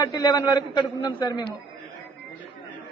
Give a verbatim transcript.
Thirty eleven వరకు ఇక్కడ ఉన్నాం సార్ మేము.